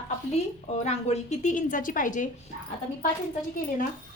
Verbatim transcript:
आपली रांगोळी किती इंचाची पाहिजे. आता मी पाच इंचाची केली ना